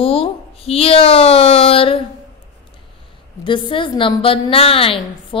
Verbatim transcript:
here. This is number nine.